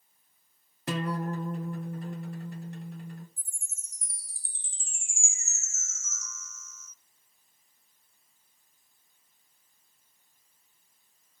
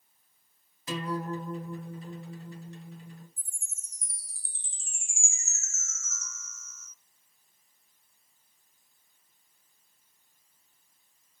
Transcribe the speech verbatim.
(no speech)